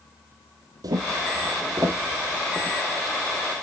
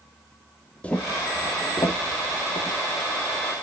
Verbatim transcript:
(no speech)